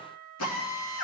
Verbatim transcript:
(no speech)